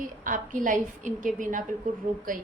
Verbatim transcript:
आपकी लाइफ इनके बिना बिल्कुल रुक गई।